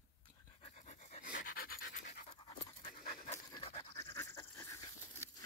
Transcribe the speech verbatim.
(no speech)